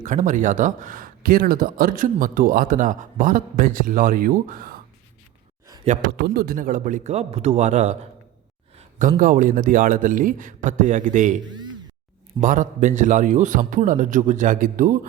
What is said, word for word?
ಕಣ್ಮರೆಯಾದ ಕೇರಳದ ಅರ್ಜುನ್ ಮತ್ತು ಆತನ ಭಾರತ್ ಬೆಂಜ್ ಲಾರಿಯು ಎಪ್ಪತ್ತೊಂದು ದಿನಗಳ ಬಳಿಕ ಬುಧವಾರ ಗಂಗಾವಳಿ ನದಿ ಆಳದಲ್ಲಿ ಪತ್ತೆಯಾಗಿದೆ. ಭಾರತ್ ಬೆಂಜ್ ಲಾರಿಯು ಸಂಪೂರ್ಣ ನಜ್ಜುಗುಜ್ಜಾಗಿದ್ದು